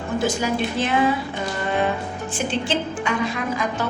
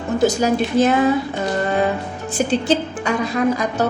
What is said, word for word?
Untuk selanjutnya uh, sedikit arahan atau